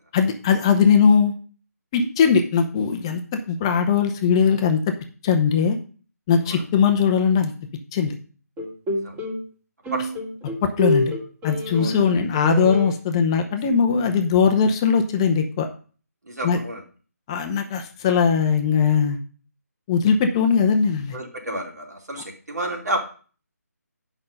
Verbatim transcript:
అది అది అది నేను పిచ్చండి. నాకు ఎంత ఇప్పుడు ఆడవాళ్ళు శ్రీదేవికి ఎంత పిచ్చంటే, నాకు 'శక్తిమాన్' చూడాలంటే అంత పిచ్చండి. నిజం. అప్పటి స్ అప్పట్లోనండి. అది అవునండి. చూసేవాడినండి. ఆదివారం వస్తదండి. నాకు అంటే మాకు అది దూరదర్శన్‌లో వచ్చేదండి ఎక్కువ. నిజం. నాకు అవునండి. ఆహ్, నాకస్సల ఇంగా వదిలిపెట్టేవాడిని కాదండి నేనండి. వదిలిపెట్టేవారు కాదు. అసలు 'శక్తిమాన్' అంటే